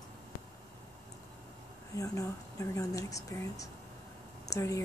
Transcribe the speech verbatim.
I don't know. Never known that experience. thirty years.